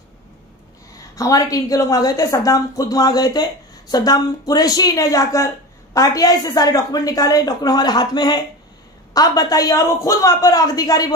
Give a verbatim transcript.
हमारी टीम के लोग वहां गए थे, सद्दाम खुद वहां गए थे। सद्दाम कुरैशी ने जाकर आरटीआई से सारे डॉक्यूमेंट निकाले, डॉक्यूमेंट हमारे हाथ में है। आप बताइए, और वो खुद वहां पर अधिकारी